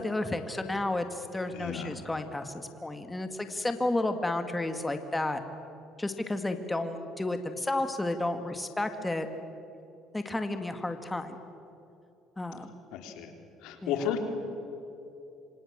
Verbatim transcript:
the other thing. So now it's there's no shoes going past this point. And it's like simple little boundaries like that. Just because they don't do it themselves, so they don't respect it, they kind of give me a hard time. Um, I see. Well, yeah. first,